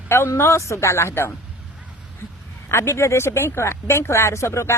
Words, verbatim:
É o nosso galardão. A Bíblia deixa bem, bem claro sobre o galardão.